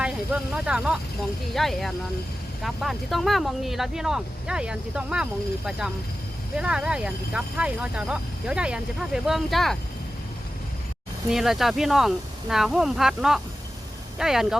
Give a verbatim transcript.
ให้เบิ่งเนาะจ้าเนาะมองที่ย่ายแอนนั่นกลับบ้านที่ต้องมามองนี้ละพี่น้องย่ายแอนที่ต้องมามองนี้ประจำเวลาย่ายแอนที่กลับไทยเนาะจ้าเนาะเดี๋ยวย่ายแอนจะพาไปเบิ่งจ้านี่แหละจ้าพี่น้องหน้าโฮมพัดเนาะย่ายแอนก็